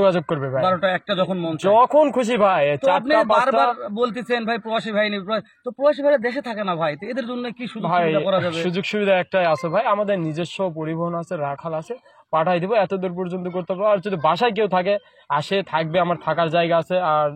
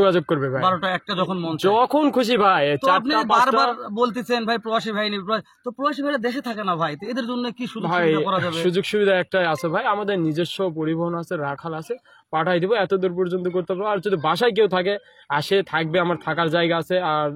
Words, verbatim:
যোগাযোগ করবে ভাই বারোটা একটা যখন মন যখন খুশি ভাই। তো আপনি বারবার বলতেছেন ভাই প্রবাসী ভাই নেই, তো প্রবাসী ভাইরা দেশে থাকে না ভাই, এদের জন্য কি সুযোগ সুবিধা করা যাবে? সুযোগ সুবিধা একটাই আছে ভাই, আমাদের নিজস্ব পরিবহন আছে, রাখাল আছে, পাঠাই দেবো এত দূর পর্যন্ত করতে পারবো। আর যদি বাসায় কেউ থাকে আসে থাকবে, আমার থাকার জায়গা আছে। আর